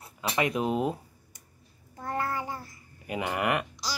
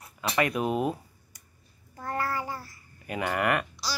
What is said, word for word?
Apa itu? Bola. Enak.